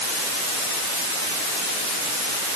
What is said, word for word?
(no speech)